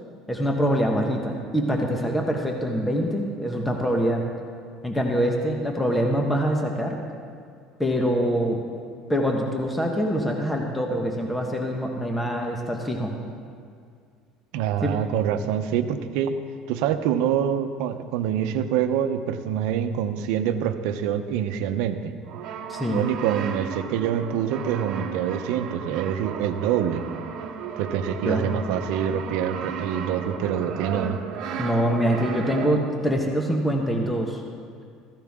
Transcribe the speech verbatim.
es una probabilidad bajita. Y para que te salga perfecto en veinte es una probabilidad. En cambio este, la probabilidad es más baja de sacar, pero, pero cuando tú lo saques, lo sacas al tope, porque siempre va a ser el mismo, no hay más stats fijo. Ah, ¿sí? Con razón, sí, porque que, tú sabes que uno cu- cuando inicia el juego el personaje es inconsciente de prospección inicialmente. Sí, No, y con el set que yo me puse pues aumenté a doscientos, es decir, el doble. Pues pensé que iba a ser claro. más fácil dropear el doble, pero veo que no. No, mira que yo tengo trescientos cincuenta y dos.